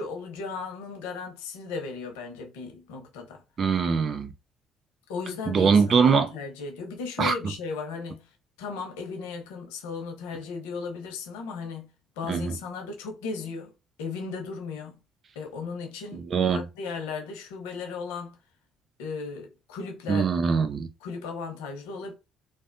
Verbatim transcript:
olacağının garantisini de veriyor bence bir noktada. Hımm. O yüzden de insanlar Dondurma tercih ediyor. Bir de şöyle bir şey var, hani, tamam evine yakın salonu tercih ediyor olabilirsin ama, hani, Hı bazı hı. insanlar da çok geziyor, evinde durmuyor. E, onun için Doğru. farklı yerlerde şubeleri olan, eee, kulüpler Hımm. kulüp avantajlı olabilir.